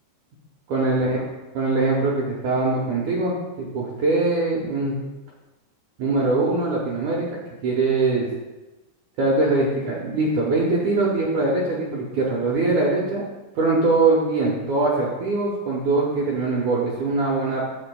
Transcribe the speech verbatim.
Con el, eje- con el ejemplo que te estaba dando contigo, tipo usted, un número uno en Latinoamérica, que quiere hacer tu estadística. Listo, veinte tiros, diez por la derecha, diez por la izquierda. Los diez de la derecha fueron todos bien, todos asertivos, con todos que terminaron en gol. Eso es una buena